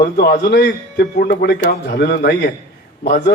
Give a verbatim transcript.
परंतु अजूनही ते पूर्णपणे काम झालेलं नाहीये. माझं